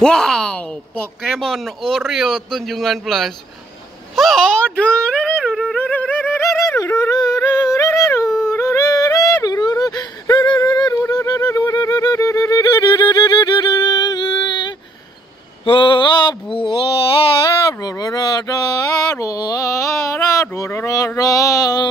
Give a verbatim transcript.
Wow, Pokemon Oreo Tunjungan Plus.